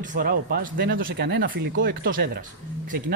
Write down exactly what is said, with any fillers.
Τη φορά ο ΠΑΣ δεν έδωσε κανένα φιλικό εκτός έδρας. Ξεκινά